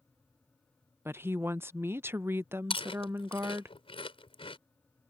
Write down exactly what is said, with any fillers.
But he wants me to read them, said Ermengarde.